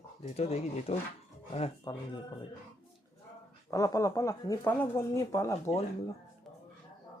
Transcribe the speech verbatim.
Dito, Digi, dito. Ah, parang hindi pala. Pala, pala, pala. Hindi pala, ball, hindi pala, ball.